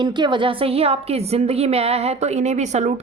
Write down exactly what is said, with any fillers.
इनके वजह से ही आपकी ज़िंदगी में आया है, तो इन्हें भी सलूट